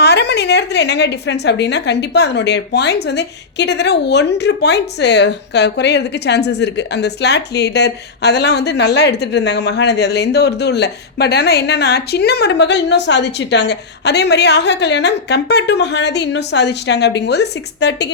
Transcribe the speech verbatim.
அரை மணி நேரத்தில் என்னங்க டிஃப்ரென்ஸ் அப்படின்னா கண்டிப்பாக அதனுடைய பாயிண்ட்ஸ் வந்து கிட்டத்தட்ட ஒன்று பாயிண்ட்ஸ் க குறையிறதுக்கு சான்சஸ் இருக்குது. அந்த ஸ்லாட் லீடர் அதெல்லாம் வந்து நல்லா எடுத்துகிட்டு இருந்தாங்க மகாநதி, அதில் எந்த ஒரு இதுவும் இல்லை. பட் ஆனால் என்னென்னா சின்ன மருமகள் இன்னும் சாதிச்சுட்டாங்க. அதே மாதிரி ஆக கல்யாணம் கம்பேர்ட் டு மகாநதி இன்னும் சாதிச்சுட்டாங்க. அப்படிங்கும்போது சிக்ஸ் தேர்ட்டிக்கு